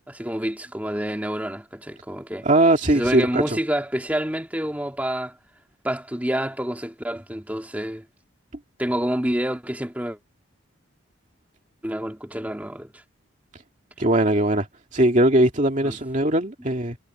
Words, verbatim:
así como beats, como de neuronas, ¿cachai? Como que Ah, se sí, supone sí, que los cacho. música especialmente como para estudiar, para concentrarte, entonces tengo como un video que siempre me hago escucharlo de nuevo, de hecho. Qué buena, qué buena. Sí, creo que he visto también Mm. esos Neural. eh,